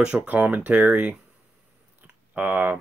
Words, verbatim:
social commentary. Uh,